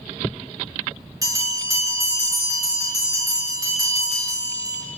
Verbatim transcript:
(no speech)